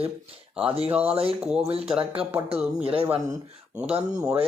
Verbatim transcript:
அதிகாலை கோவில் திறக்கப்பட்டதும் இறைவன் முதன் முறை